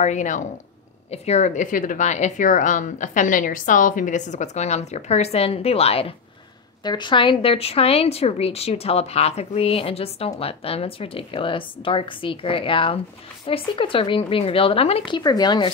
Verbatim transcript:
Or, you know, if you're if you're the divine, if you're um, a feminine yourself, maybe this is what's going on with your person. They lied. They're trying. They're trying to reach you telepathically, and just don't let them. It's ridiculous. Dark secret. Yeah, their secrets are being, being revealed, and I'm going to keep revealing their